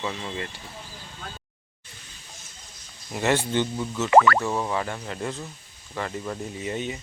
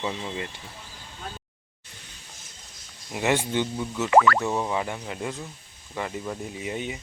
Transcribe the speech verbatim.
કોનમાં બેઠી ગાઈસ દૂધ બૂધ ગોઠવીને તો વાડામાં હેડ્યો છું ગાડી બાડી લઈ આવીએ